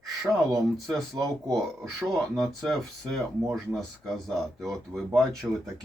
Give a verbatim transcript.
Шалом, це Славко. Що на це все можна сказати? От ви бачили такі